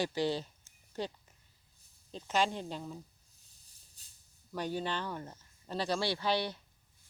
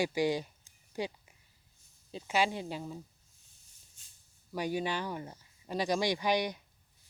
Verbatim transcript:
ไปเพชรเพชรค้านเห็นอย่างมันมาอยู่น้าห่อนละอันนั้นก็ไม่ไผ่